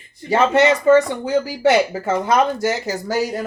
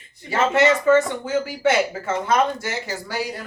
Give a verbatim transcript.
Y'all past person will be back because Holland Jack has made an